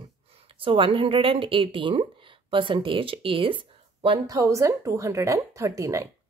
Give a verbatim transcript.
So one hundred eighteen percentage is one thousand two hundred thirty-nine.